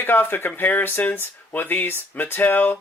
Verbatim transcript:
Take off the comparisons with these Mattel